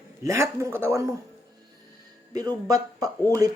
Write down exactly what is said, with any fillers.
Lahat mong katawan mo. Pero ba't pa ulit